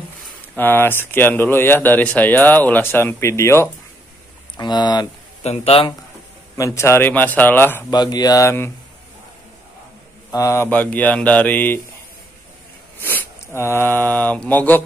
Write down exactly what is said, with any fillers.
uh, sekian dulu ya dari saya ulasan video uh, tentang mencari masalah bagian uh, bagian dari uh, mogok